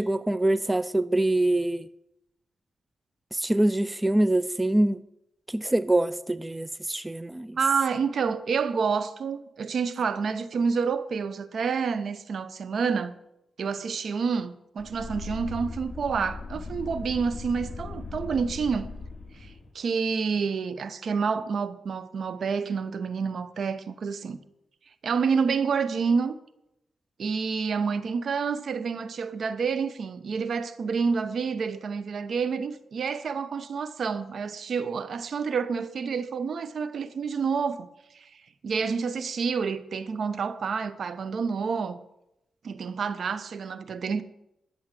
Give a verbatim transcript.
chegou a conversar sobre estilos de filmes assim. O que que você gosta de assistir mais? Ah, então, eu gosto. Eu tinha te falado, né, de filmes europeus. Até nesse final de semana, eu assisti um, continuação de um, que é um filme polaco. É um filme bobinho, assim, mas tão, tão bonitinho, que acho que é Mal, Mal, Mal, Malbec, o nome do menino, Maltec, uma coisa assim. É um menino bem gordinho e a mãe tem câncer, vem uma tia cuidar dele, enfim. E ele vai descobrindo a vida, ele também vira gamer, enfim, e essa é uma continuação. Aí eu assisti, o- assisti o anterior com meu filho e ele falou, mãe, sabe aquele filme de novo? E aí a gente assistiu, ele tenta encontrar o pai, o pai abandonou, e tem um padrasto chegando na vida dele.